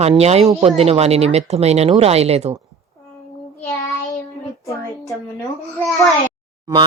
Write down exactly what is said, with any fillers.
అన్యాయము పొందిన వాని నిమిత్తమైనను రాయలేదు.